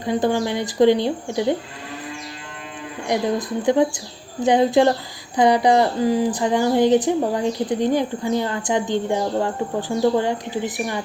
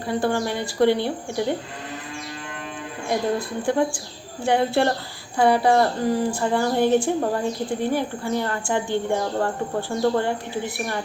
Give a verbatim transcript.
এখানে তোমরা ম্যানেজ করে নিও এটাতে। এই দেখো শুনতে পাচ্ছ। যাই হোক চলো, থালাটা সাজানো হয়ে গেছে, বাবাকে খেতে দিনে একটুখানি আচার দিয়ে দিই, বাবা একটু পছন্দ করে খিচুড়ির সঙ্গে